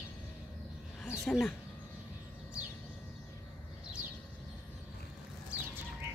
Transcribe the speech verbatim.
Asa na?